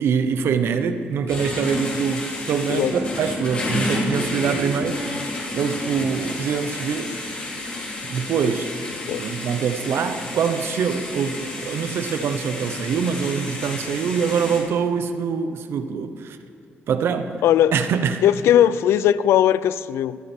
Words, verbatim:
E, e foi inédito, nunca na história do clube, pelo menos, acho eu, nunca tinha subido à primeira. Ele podiam subir. Depois, manteve-se lá. Quando desceu, eu não sei se foi quando desceu que ele saiu, mas ele entretanto saiu e agora voltou e subiu, subiu o clube. Patrão. Olha, eu fiquei mesmo feliz é que o Alverca subiu.